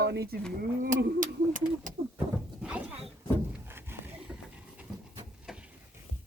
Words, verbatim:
I need to do. I tried.